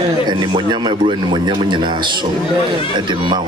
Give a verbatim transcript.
and the Monyama Bru and Monyama Yanaso at the mouth.